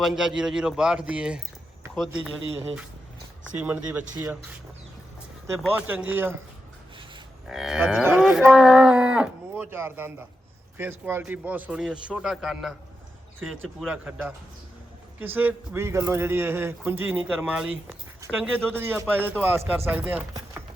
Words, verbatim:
ਪਚਵੰਜਾ zero zero ਬਾਹਠ ਦੀ ਇਹ ਖੁਦ ਦੀ ਜਿਹੜੀ ਇਹ ਸੀਮਨ ਦੀ ਵੱਛੀ ਆ ਤੇ ਬਹੁਤ ਚੰਗੀ ਆ। ਮੂੰਹੋਂ ਚਾਰ ਦੰਦ ਆ, ਫੇਸ ਕੁਆਲਿਟੀ ਬਹੁਤ ਸੋਹਣੀ ਆ, ਛੋਟਾ ਕੰਨ ਆ, ਫੇਸ 'ਚ ਪੂਰਾ ਖੱਡਾ, ਕਿਸੇ ਵੀ ਗੱਲੋਂ ਜਿਹੜੀ ਇਹ ਖੁੰਝੀ ਨਹੀਂ ਕਰਮ ਵਾਲੀ। ਚੰਗੇ ਦੁੱਧ ਦੀ ਆਪਾਂ ਇਹਦੇ ਤੋਂ ਆਸ ਕਰ ਸਕਦੇ ਹਾਂ।